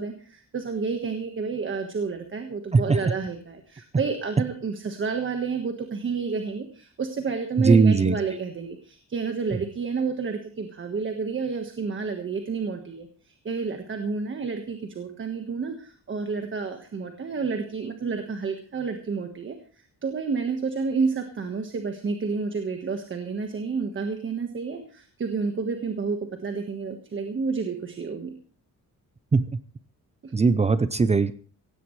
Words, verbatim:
है, तो सब यही कहेंगे कि भई अ, जो लड़का है वो तो बहुत ज़्यादा हल्का है। भई अगर उम, ससुराल वाले हैं वो तो कहेंगे ही कहेंगे, उससे पहले तो मेरे जी, जी, नेक्स्ट वाले जी। कह देंगे कि अगर जो लड़की है ना वो तो लड़के की भाभी लग रही है या उसकी माँ लग रही है, इतनी मोटी है। या ये लड़का ढूँढना है, लड़की की जोड़ का नहीं ढूँढा और लड़का मोटा है और लड़की मतलब लड़का हल्का है और लड़की मोटी है। तो वही मैंने सोचा इन सब तानों से बचने के लिए मुझे वेट लॉस कर लेना चाहिए, उनका भी कहना सही है क्योंकि उनको भी अपनी बहू को पतला देखेंगे तो अच्छी लगेगी, मुझे भी खुशी होगी। जी, बहुत अच्छी रही